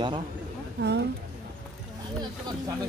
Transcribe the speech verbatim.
알아? 어.